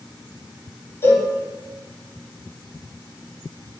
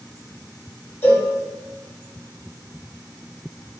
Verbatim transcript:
(no speech)